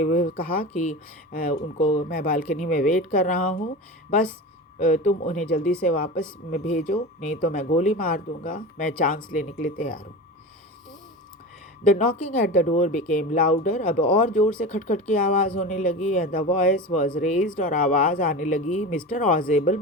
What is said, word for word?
कहा कि उनको मैं बालकनी में वेट कर रहा हूँ, बस तुम उन्हें जल्दी से वापस में भेजो, नहीं तो मैं गोली मार दूँगा। मैं चांस लेने के लिए तैयार हूँ। The knocking at the door became louder. अब और ज़ोर से खटखट की आवाज़ होने लगी। And the voice was raised, और आवाज़ आने लगी, मिस्टर ऑजेबल